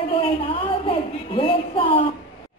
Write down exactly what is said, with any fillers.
Going out at red side.